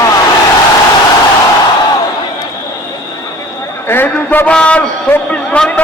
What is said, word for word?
এই দুবার চব্বিশ ঘন্টা